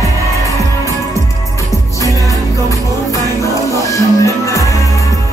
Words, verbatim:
(no speech)